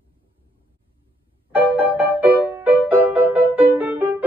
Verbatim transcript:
(no speech)